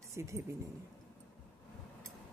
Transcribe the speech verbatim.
सीधे भी नहीं है।